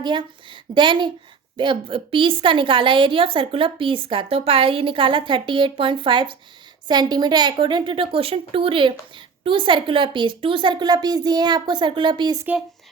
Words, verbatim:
गया। Then peace का निकाला, एरिया ऑफ सर्कुलर पीस का, तो ये निकाला thirty eight point five centimetre according to the question. To रे to circular piece, to circular piece दिए हैं आपको सर्कुलर पीस के,